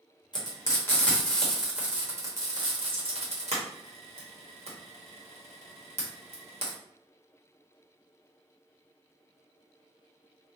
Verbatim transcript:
(no speech)